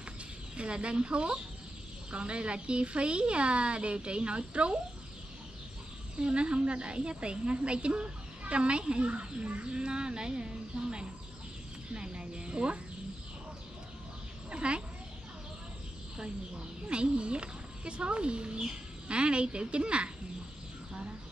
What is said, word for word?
Đây là đơn thuốc. Còn đây là chi phí điều trị nội trú. Nó không có để giá tiền ha. Đây chín trăm mấy hay gì? Ừ, nó để trong này. Này là về. Ủa? Cái phải. Coi gì vậy? Cái này gì á? Cái số gì? À đây triệu chín nè. Ừ.